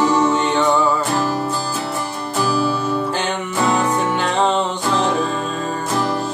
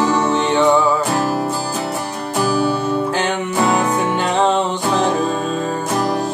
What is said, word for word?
we are, and nothing else matters.